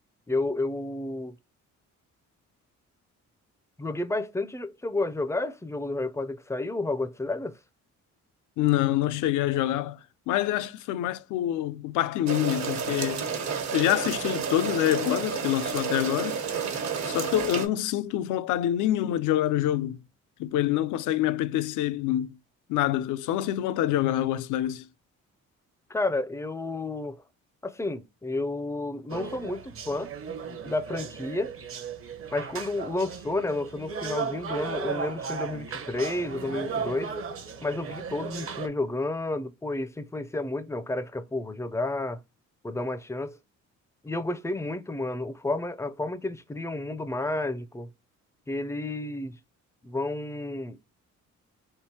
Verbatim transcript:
Eu, eu joguei bastante. Chegou a jogar esse jogo do Harry Potter que saiu, o Hogwarts Legacy? Não, não cheguei a jogar, mas acho que foi mais por, por parte minha, porque eu já assisti todos os Harry Potter que lançou até agora, só que eu, eu não sinto vontade nenhuma de jogar o jogo. Tipo, ele não consegue me apetecer hum, nada. Eu só não sinto vontade de jogar Hogwarts Legacy. Cara, eu. Assim, eu não sou muito fã da franquia, mas quando lançou, né? Lançou no finalzinho do ano, eu não lembro se foi em dois mil e vinte e três ou dois mil e vinte e dois, mas eu vi todos os times jogando, pô, isso influencia muito, né? O cara fica, pô, vou jogar, vou dar uma chance. E eu gostei muito, mano, o forma, a forma que eles criam um mundo mágico, que eles vão